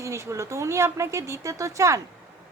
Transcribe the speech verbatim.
জিনিসগুলো তো উনি আপনাকে দিতে তো চান,